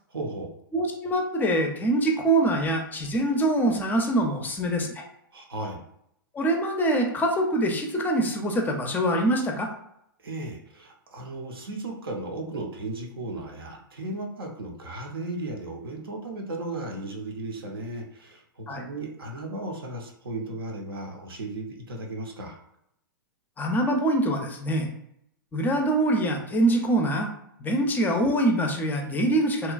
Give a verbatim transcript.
ほうほう。公式マップで展示コーナーや自然ゾーンを探すのもおすすめですね。はい。これまで家族で静かに過ごせた場所はありましたか？ええ。あの、水族館の奥の展示コーナーやテーマパークのガーデンエリアでお弁当を食べたのが印象的でしたね。他はい。に穴場を探すポイントがあれば教えていただけますか？穴場ポイントはですね、裏通りや展示コーナー、ベンチが多い場所や出入り口から